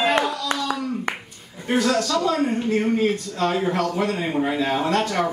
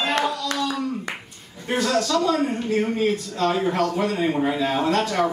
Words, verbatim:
Now, um, there's uh, someone who needs uh, your help more than anyone right now, and that's our